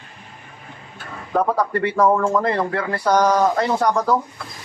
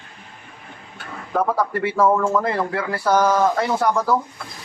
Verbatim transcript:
Dapat activate na ako nung ano yun, nung Biyernes sa, ay nung Sabado.